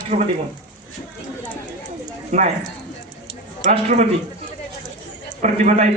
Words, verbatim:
राष्ट्रपति कोण नाही राष्ट्रपति प्रतिभाताई